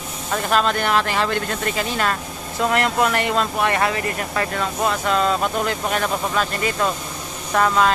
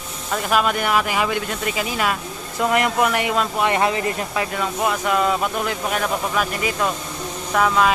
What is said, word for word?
At kasama din ang ating Highway Division three kanina. So ngayon po naiwan po ay Highway Division five na lang po. So patuloy po kayo na po pa-flashing dito sa may